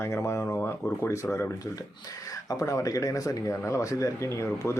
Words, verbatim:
பயங்கரமான ஒரு கோடீஸ்வரர் அப்படின்னு சொல்லிட்டு. அப்போ நான் அவர்கிட்ட கேட்டேன், என்ன சார் நீங்கள் நல்ல வசதியாக இருக்கீங்க, நீங்கள் ஒரு பொது